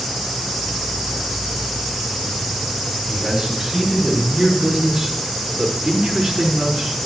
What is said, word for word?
You guys succeeded, and here business, but interesting enough